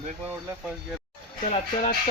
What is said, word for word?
Break वर ओढला first gear. चला चला